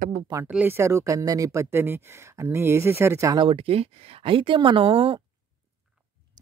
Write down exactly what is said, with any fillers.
పంటలు వేసారు, కందని పత్తి అని అన్నీ వేసేసారు చాలా వాటికి. అయితే మనం